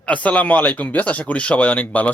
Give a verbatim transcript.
আসসালামু আলাইকুম বিয়াস, আশা করি সবাই অনেক ভালো